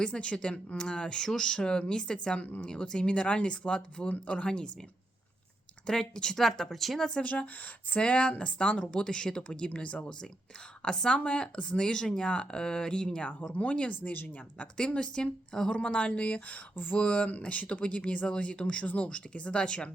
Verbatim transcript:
визначити, що ж міститься оцей мінеральний склад в організмі. Четверта причина це вже це стан роботи щитоподібної залози. А саме зниження рівня гормонів, зниження активності гормональної в щитоподібній залозі, тому що, знову ж таки, задача